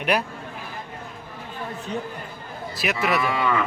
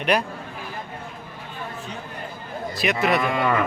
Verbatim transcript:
এটা ছিয়াত্তর হাজার।